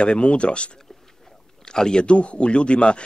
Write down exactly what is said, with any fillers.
mudrost. Ali je duh u ljudima